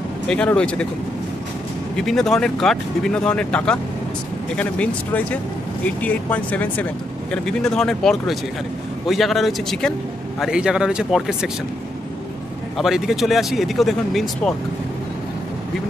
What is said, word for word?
এখানে রয়েছে দেখুন বিভিন্ন ধরনের কাঠ, বিভিন্ন ধরনের টাকা। এখানে মিন্সড রয়েছে eighty eight point seven seven. এখানে বিভিন্ন ধরনের পর্ক রয়েছে। এখানে ওই জায়গাটা রয়েছে চিকেন, আর এই জায়গাটা রয়েছে পর্কের সেকশন। আবার এদিকে চলে আসি, এদিকেও দেখুন মিন্স পর্ক।